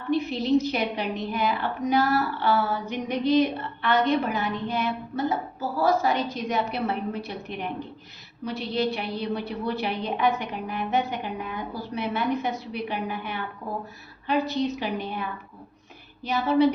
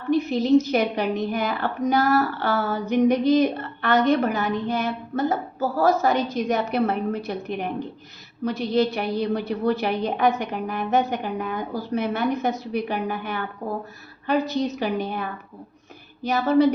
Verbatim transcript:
अपनी feelings share करनी है, अपना ज़िंदगी आगे बढ़ानी है, मतलब बहुत सारी चीज़ें आपके माइंड में चलती रहेंगी। मुझे ये चाहिए, मुझे वो चाहिए, ऐसे करना है, वैसे करना है, उसमें मैनिफेस्ट भी करना है आपको, हर चीज़ करनी है आपको। यहाँ पर मैं